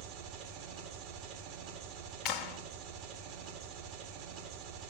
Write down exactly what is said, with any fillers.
(no speech)